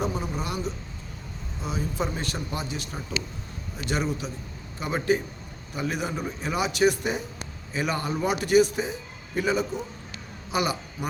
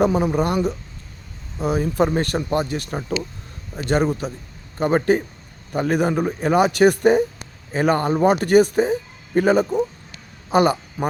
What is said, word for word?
మనం wrong information pass చేసినట్టు జరుగుతుంది. కాబట్టి తల్లిదండ్రులు ఎలా చేస్తే, ఎలా అలవాటు చేస్తే పిల్లలకు అలా